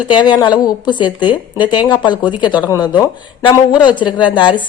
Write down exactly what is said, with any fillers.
தேவையான அளவு உப்பு சேர்த்து இந்த தேங்காய் பால் கொதிக்க தொடங்கினதும் நம்ம ஊற வச்சிருக்கிற அந்த அரிசி